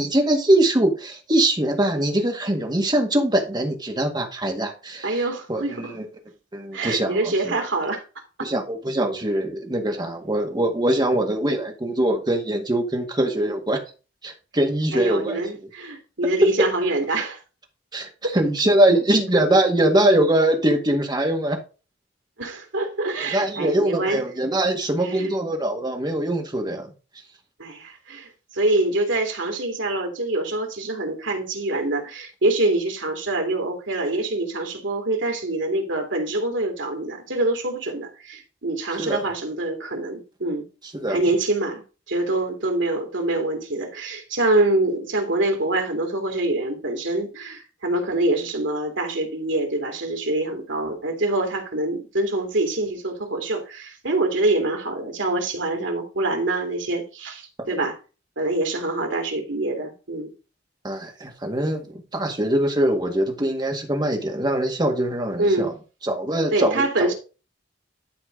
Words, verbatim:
你这个艺术一学吧，你这个很容易上重本的，你知道吧，孩子？哎呦，我嗯不想，你这学太好了。不想，我不想去那个啥，我我我想我的未来工作跟研究跟科学有关，跟医学有关系。你的理想好远大。现在远大远大有个顶顶啥用啊？远大一点用都没有，远大什么工作都找不到，没有用处的呀。哎呀，所以你就再尝试一下咯。这个有时候其实很看机缘的，也许你去尝试了又 OK 了，也许你尝试不 OK， 但是你的那个本职工作又找你了，这个都说不准的。你尝试的话，什么都有可能。嗯，是的，还年轻嘛。觉得都都没有都没有问题的，像像国内国外很多脱口秀演员本身，他们可能也是什么大学毕业，对吧？甚至学历很高，哎，最后他可能遵从自己兴趣做脱口秀，哎，我觉得也蛮好的。像我喜欢的像什么呼兰呐那些，对吧？本来也是很好大学毕业的，嗯。哎，反正大学这个事儿，我觉得不应该是个卖点，让人笑就是让人笑，嗯、找个找。对他本